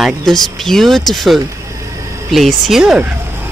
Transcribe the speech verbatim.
At this beautiful place here.